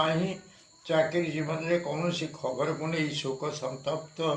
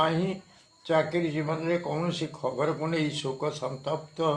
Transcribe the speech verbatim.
ଚାକିରି ଜୀବନରେ କୌଣସି ଖବରକୁ ନେଇ ଶୋକ ସନ୍ତପ୍ତ